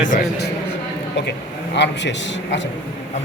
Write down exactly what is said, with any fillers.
ওকে আর শেষ আচ্ছা